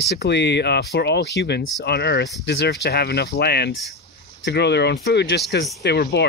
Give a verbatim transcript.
Basically, uh, for all humans on Earth deserve to have enough land to grow their own food just because they were born.